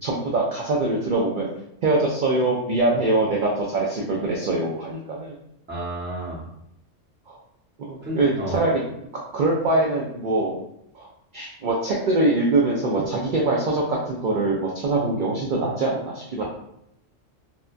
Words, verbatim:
전부 다 가사들을 들어보면 헤어졌어요, 미안해요, 내가 더 잘했을 걸 그랬어요 하니까는 아, 근데, 그 어, 차라리 그- 그럴 바에는 뭐 뭐 책들을 읽으면서 뭐 자기계발 서적 같은 거를 뭐 찾아보는 게 훨씬 더 낫지 않나 싶기도 하고.